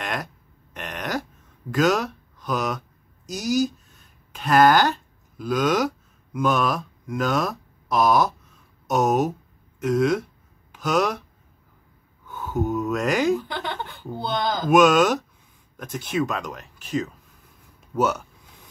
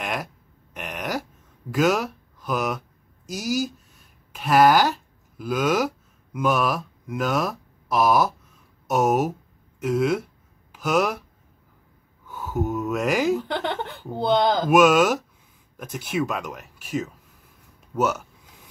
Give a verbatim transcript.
a, a, g, h, i, ka, l, m, n, a, o, u, p, hue, w, that's a Q, by the way, Q, w.